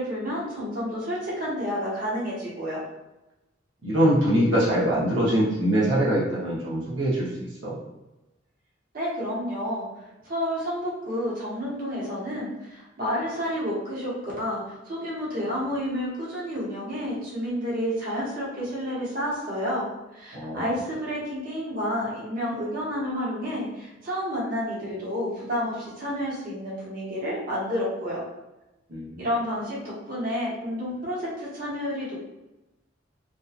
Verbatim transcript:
들면 점점 더 솔직한 대화가 가능해지고요. 이런 분위기가 잘 만들어진 국내 사례가 있다면 좀 소개해 줄 수 있어? 네, 그럼요. 서울 성북구 정릉동에서는 마을살이 워크숍과 소규모 대화 모임을 꾸준히 운영해 주민들이 자연스럽게 신뢰를 쌓았어요. 어, 아이스 브레이킹 게임과 익명 의견함을 활용해 처음 만난 이들도 부담 없이 참여할 수 있는 분위기를 만들었고요. 이런 음. 방식 덕분에 공동 프로젝트 참여율이 높